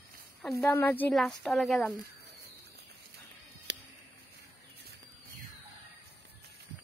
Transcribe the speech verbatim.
একদম আজি লাষ্টলৈকে যাম।